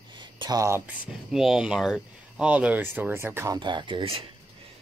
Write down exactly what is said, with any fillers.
Tops, Walmart, all those stores have compactors.